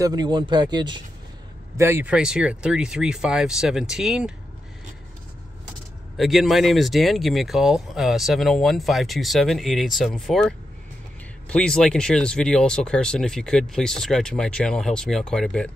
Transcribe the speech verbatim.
seventy-one package. Value price here at thirty-three thousand five hundred seventeen dollars. Again, my name is Dan. Give me a call, uh, seven oh one, five two seven, eight eight seven four. Please like and share this video. Also, Carson, if you could, please subscribe to my channel. It helps me out quite a bit.